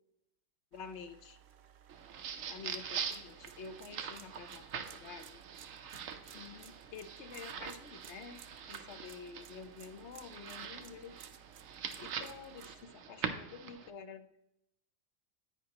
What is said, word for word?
da mente. Amiga, foi o seguinte, eu conheci um rapaz na faculdade, ele que veio atrás de mim, né? Não sabia meu, meu nome, meu número, e então ele se apaixonou por mim, que eu era